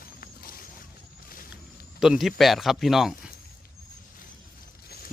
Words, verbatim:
ต้นที่แปดครับพี่น้อง